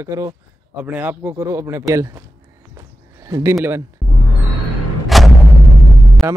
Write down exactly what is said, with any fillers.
करो, अपने आप को करो, अपने ड्रीम इलेवन